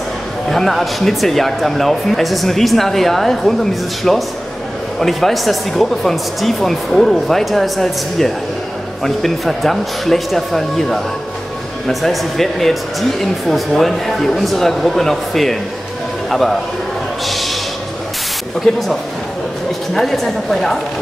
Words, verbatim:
Wir haben eine Art Schnitzeljagd am Laufen. Es ist ein Riesenareal rund um dieses Schloss. Und ich weiß, dass die Gruppe von Steve und Frodo weiter ist als wir. Und ich bin ein verdammt schlechter Verlierer. Und das heißt, ich werde mir jetzt die Infos holen, die unserer Gruppe noch fehlen. Aber pssst. Okay, pass auf. Ich knall jetzt einfach beide ab.